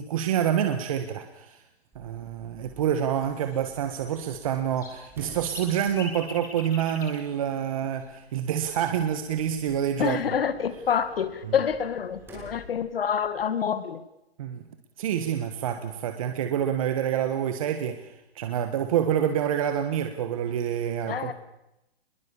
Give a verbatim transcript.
in cucina da me non c'entra, uh, eppure c'ho anche abbastanza, forse stanno, mi sta sfuggendo un po' troppo di mano il, uh, il design stilistico dei giochi. Infatti, ti ho detto, a me non, non è penso al, al mobile. Mm. Sì, sì, ma infatti, infatti, anche quello che mi avete regalato voi, Seti, cioè, oppure quello che abbiamo regalato a Mirko, quello lì di... Eh.